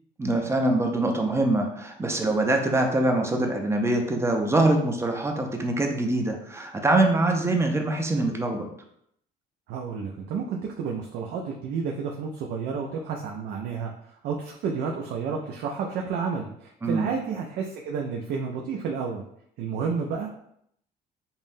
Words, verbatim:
ده فعلًا برضه نقطة مهمة، بس لو بدأت بقى أتابع مصادر أجنبية كده وظهرت مصطلحات أو تكنيكات جديدة، أتعامل معاها إزاي من غير ما أحس إني متلخبط؟ هاقول لك، أنت ممكن تكتب المصطلحات الجديدة كده في نوت صغيرة وتبحث عن معناها، أو تشوف فيديوهات قصيرة بتشرحها بشكل عملي. في إمم. العادي هتحس كده إن الفهم بطيء في الأول، المهم بقى